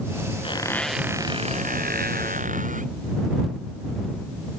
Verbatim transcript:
(no speech)